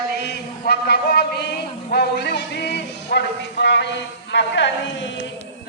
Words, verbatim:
وكرامي وعلوي وارتفاع مكاني